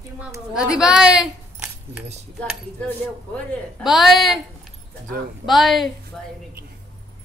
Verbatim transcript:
दादी bye bye bye bye.